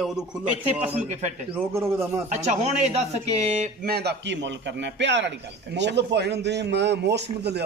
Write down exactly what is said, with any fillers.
ਉਦੋਂ ਖੁੱਲਾ ਇੱਥੇ ਪਸਮ ਕੇ ਫਿੱਟ ਰੋਗ ਰੋਗ ਦਾ ਮੈਂ ਅੱਛਾ ਹੁਣ ਇਹ ਦੱਸ ਕਿ ਮੈਂ ਦਾ ਕੀ ਮੁੱਲ ਕਰਨਾ ਪਿਆਰ ਵਾਲੀ ਗੱਲ ਕਰ ਮੁੱਲ ਭਾਈ ਹੁੰਦੇ ਮੈਂ ਮੌਸਮ ਤੇ